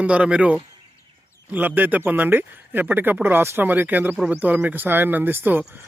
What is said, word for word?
ద్వారా మీరు లబ్ధి అయితే పొందండి. ఎప్పటికప్పుడు రాష్ట్ర మరియు కేంద్ర ప్రభుత్వాలు మీకు సహాయాన్ని అందిస్తూ